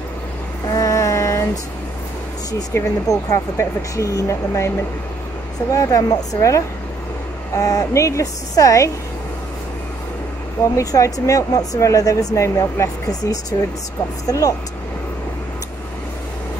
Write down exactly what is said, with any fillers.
and she's giving the bull calf a bit of a clean at the moment. So well done, Mozzarella. Uh, needless to say, when we tried to milk Mozzarella, there was no milk left because these two had scoffed the lot.